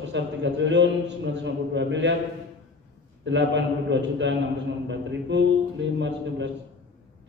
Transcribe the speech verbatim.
sebesar tiga triliun sembilan ratus sembilan puluh dua miliar delapan puluh dua juta enam ratus enam puluh empat ribu lima ratus tiga belas